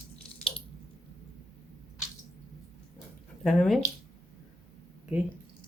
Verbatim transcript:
Dami. Okay.